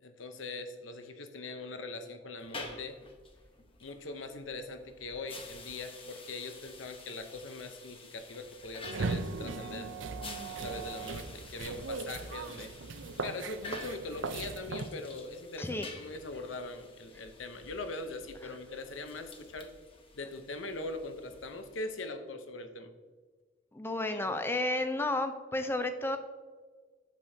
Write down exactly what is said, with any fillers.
Entonces, los egipcios tenían una relación con la muerte mucho más interesante que hoy en día, porque ellos pensaban que la cosa más significativa que podía hacer es trascender a través de la muerte, que había un pasaje donde, claro, es mucha mitología también, pero es interesante sí. cómo ellos abordaban el, el tema. Yo lo veo desde así, pero me interesaría más escuchar de tu tema y luego lo contrastamos. ¿Qué decía el autor sobre el tema? Bueno, eh, no, pues sobre todo